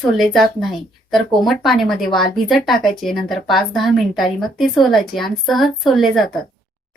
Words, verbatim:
सोलले जात नाही तर कोमट पाण्यामध्ये वाल भिजत टाकायचे, नंतर पाच दहा मिनिटांनी मग ते सोलायचे आणि सहज सोलले जातात.